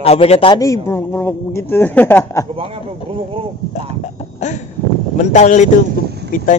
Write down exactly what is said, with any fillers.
Apa kayak tadi buruk-buruk begitu. Gebangnya apa buruk-buruk. Mental kali itu pitanya.